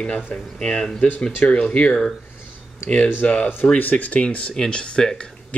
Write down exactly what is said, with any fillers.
nothing. And this material here is uh, three sixteenths inch thick.